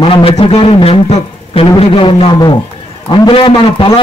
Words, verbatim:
మన మధ్యకార్యం ఎంత కలివిడిగా ఉన్నామో అందులో మన పలా